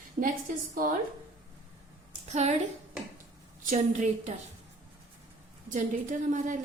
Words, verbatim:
Next is called third generator. Generator हमारा